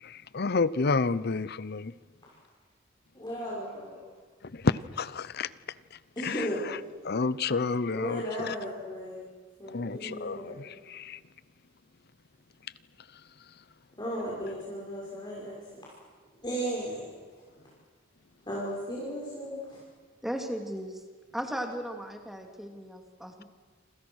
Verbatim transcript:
I hope y'all don't beg for money. Well, I'm trolling. I'm trolling. I'm trolling. I don't like being too much, so I ain't asking. I'm a serious. That shit just. I tried to do it on my iPad and kicked me off.